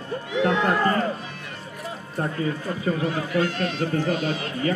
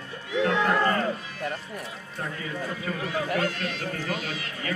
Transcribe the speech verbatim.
Tam taki, tak jest obciążony w Polsce, żeby zadać